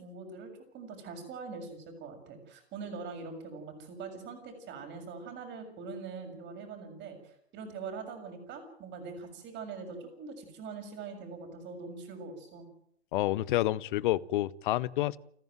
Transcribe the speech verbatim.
정보들을 조금 더 잘 소화해낼 수 있을 것 같아. 오늘 너랑 이렇게 뭔가 두 가지 선택지 안에서 하나를 고르는 대화를 해봤는데 이런 대화를 하다 보니까 뭔가 내 가치관에 대해서 조금 더 집중하는 시간이 된 것 같아서 너무 즐거웠어. 어, 오늘 대화 너무 즐거웠고 다음에 또 하자.